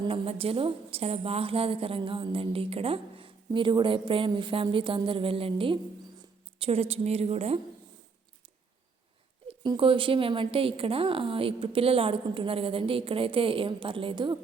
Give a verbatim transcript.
మధ్యలో చాలా ఆహ్లాదకరంగా ఉందండి. ఇక్కడ మీరు కూడా ఎప్పుడైనా మీ ఫ్యామిలీతో అందరూ వెళ్ళండి, చూడొచ్చు మీరు కూడా. ఇంకో విషయం ఏమంటే ఇక్కడ ఇప్పుడు పిల్లలు ఆడుకుంటున్నారు కదండి, ఇక్కడైతే ఏం పర్లేదు,